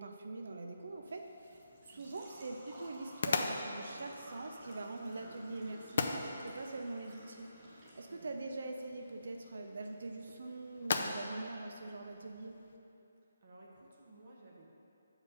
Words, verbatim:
Parfumer dans la déco, en fait, souvent c'est plutôt l'histoire de chaque sens qui va rendre l'atelier magique, et pas seulement les outils. Est-ce que tu as déjà essayé peut-être d'ajouter du son ou de la lumière dans ce genre d'atelier? Alors écoute, moi j'avais